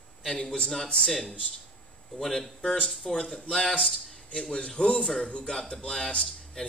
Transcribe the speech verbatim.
and he was not singed. But when it burst forth at last, it was Hoover who got the blast, and